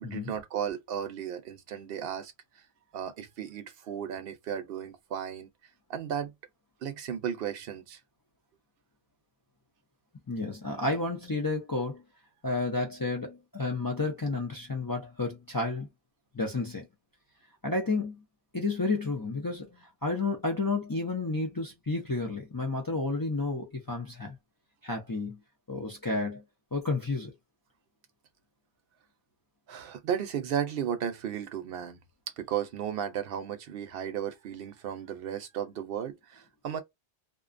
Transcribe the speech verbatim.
did not call earlier. Instead, they ask uh, if we eat food and if we are doing fine, and that like simple questions. Yes, I I once read a quote uh, that said, "A mother can understand what her child doesn't say," and I think it is very true because I don't, I do not even need to speak clearly. My mother already know if I'm sad, happy, or scared, or confused. That is exactly what I feel too, man. Because no matter how much we hide our feelings from the rest of the world, a, mo-